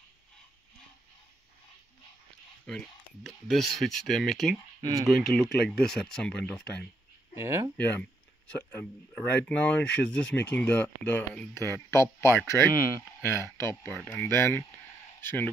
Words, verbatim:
I mean, th this which they are making mm. is going to look like this at some point of time. Yeah. Yeah. So uh, right now she's just making the the the top part, right? Mm. Yeah, top part, and then she's going to